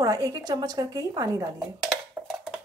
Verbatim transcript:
थोड़ा एक एक चम्मच करके ही पानी डालिए।